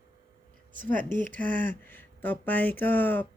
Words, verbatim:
สวัสดีค่ะต่อไปก็